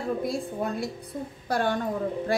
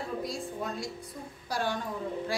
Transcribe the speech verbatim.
rupees only. சூப்பரான ஒரு